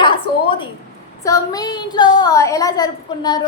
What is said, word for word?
సోది. సో మీ ఇంట్లో ఎలా జరుపుకున్నారు?